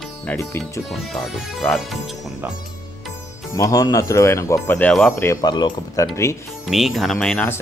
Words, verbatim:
నడిపించుకుంటాడు. ప్రార్థించుకుందాం. మహోన్నతుడైన గొప్ప దేవ, ప్రియ పరలోకపు తండ్రి, మీ ఘనమైన